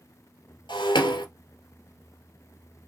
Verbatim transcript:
(no speech)